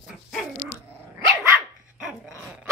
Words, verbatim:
(no speech)